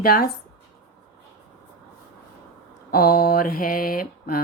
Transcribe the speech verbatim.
दास और है